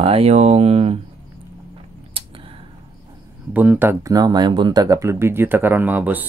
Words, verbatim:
Mayong buntag, no? Mayong buntag upload video ta karon mga boss.